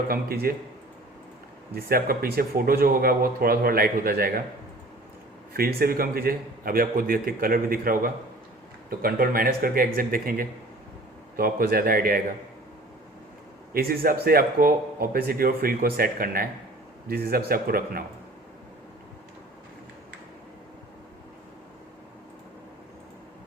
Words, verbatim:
कम कीजिए, जिससे आपका पीछे फोटो जो होगा वो थोड़ा थोड़ा लाइट होता जाएगा। फील्ड से भी कम कीजिए, अभी आपको देख के कलर भी दिख रहा होगा, तो कंट्रोल माइनस करके एग्जैक्ट देखेंगे तो आपको ज़्यादा आइडिया आएगा। इस हिसाब से आपको ओपेसिटी और फील्ड को सेट करना है, जिस हिसाब से आपको रखना हो।